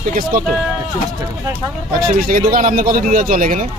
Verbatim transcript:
Package কত? একশো বিশ টাকা। একশো বিশ টাকা। দোকান আপনার কত দিন চলে এখানে?